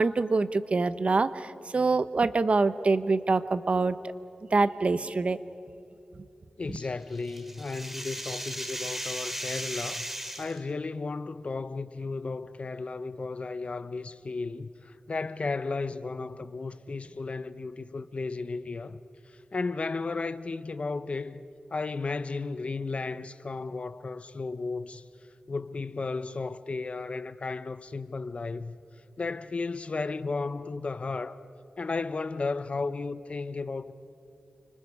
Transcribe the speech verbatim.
want to go to Kerala. So, what about it? We talk about that place today. Exactly. And today's topic is about our Kerala. I really want to talk with you about Kerala because I always feel that Kerala is one of the most peaceful and beautiful place in India. And whenever I think about it, I imagine green lands, calm water, slow boats, good people, soft air, and a kind of simple life that feels very warm to the heart. And I wonder how you think about